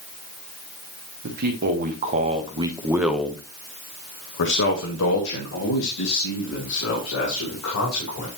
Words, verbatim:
The people we call weak-willed or self-indulgent always deceive themselves as to the consequence